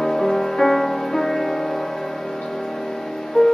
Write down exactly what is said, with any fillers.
(no speech)